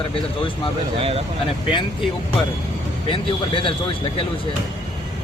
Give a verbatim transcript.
બે હજાર ચોવીસમાં આવે છે અને પેનથી ઉપર પેનથી ઉપર બે હજાર ચોવીસ લખેલું છે